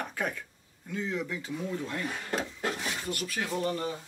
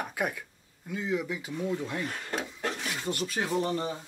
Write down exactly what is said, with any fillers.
Ah, kijk, nu ben ik er mooi doorheen. Dat is op zich wel een,